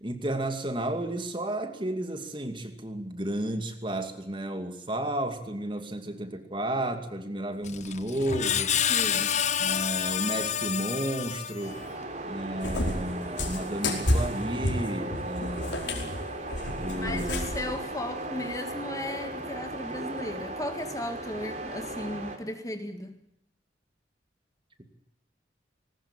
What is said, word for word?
Internacional, eu li só aqueles assim, tipo, grandes clássicos, né? O Fausto, mil novecentos e oitenta e quatro, Admirável Mundo Novo, é, O Médico e o Monstro, é, Madame Bovary. É, Mas o seu foco mesmo é literatura brasileira. Qual que é seu autor, assim, preferido?